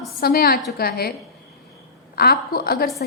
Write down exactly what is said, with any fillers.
समय आ चुका है, आपको अगर सही